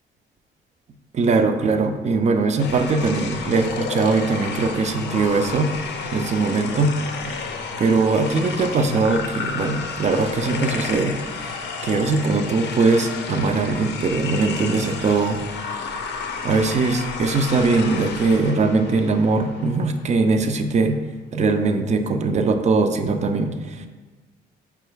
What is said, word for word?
Claro, claro. Y bueno, esa parte también la he escuchado y también creo que he sentido eso en su momento. Pero a ti no te ha pasado que, bueno, la verdad es que siempre sucede, que a veces cuando tú puedes amar a alguien, pero no lo entiendes de todo, a veces eso está bien, ya que realmente el amor no es que necesite realmente comprenderlo todo, sino también